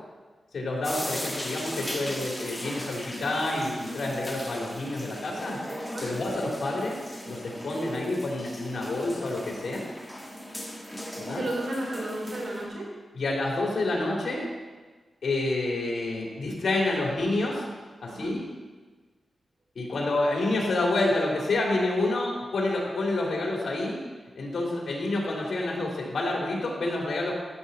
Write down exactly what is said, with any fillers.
Se los damos, digamos que tú eres, vienes a visitar y traes regalos para los niños de la casa, se los das a los padres, los esconden ahí, ponen en una bolsa o lo que sea. ¿Se los usan hasta las doce de la noche? Y a las doce de la noche eh, distraen a los niños, así, y cuando el niño se da vuelta, lo que sea, viene uno, pone los, pone los regalos ahí. Entonces el niño cuando llega a las doce va al arbolito, ven los regalos